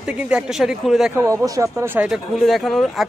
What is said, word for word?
কিন্তু একটা শাড়ি খুলে দেখাবো, অবশ্যই আপনারা শাড়িটা খুলে দেখানোর